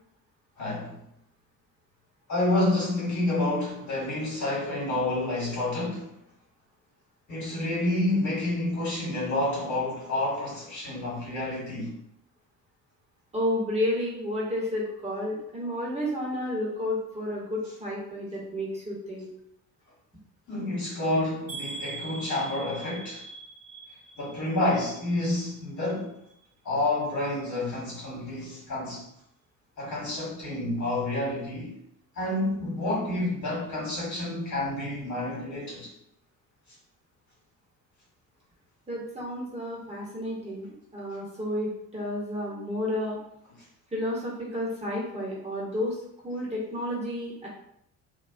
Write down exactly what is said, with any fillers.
I, I was just thinking about the new sci fi novel I started. It's really making me question a lot about our perception of reality. Oh, really? What is it called? I'm always on a lookout for a good sci fi that makes you think. It's called the echo chamber effect. The premise is that our brains are constantly cons- are constructing our reality, and what if that construction can be manipulated? That sounds uh, fascinating. Uh, so it is uh, more uh, philosophical sci fi or those cool technology